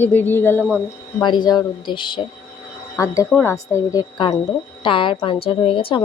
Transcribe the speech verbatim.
বেরিয়ে গেলাম আমি বাড়ি যাওয়ার উদ্দেশ্যে। আর দেখো রাস্তায় বেরিয়ে কাণ্ড, টায়ার পাঞ্চার হয়ে গেছে।